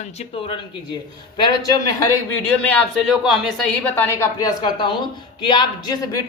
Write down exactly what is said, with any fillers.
संक्षिप्त विवरण कीजिए। प्यारे बच्चों, मैं हर एक वीडियो में आप सभी लोगों को हमेशा यही बताने का प्रयास करता हूं कि आप जिस भी